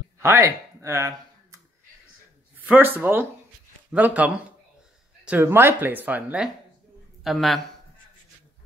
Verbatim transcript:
Hi, uh, first of all, welcome to my place finally. Um, uh,